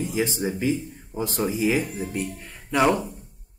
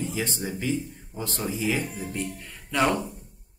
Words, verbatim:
Yes, the B. Also here, the B. Now,